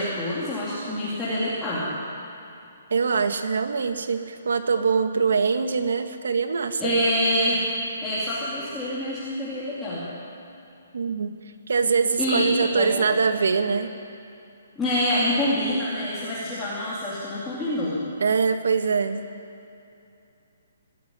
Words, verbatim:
atores, eu acho que também ficaria legal. Eu acho, realmente. Um ator bom pro Andy, né? Ficaria massa. É, é só pelo espelho, né? Acho que ficaria legal. Uhum. Que às vezes escolhe os atores nada a ver, né? É, não combina, né? Você vai assistir e falar, nossa, acho que não combinou. É, pois é.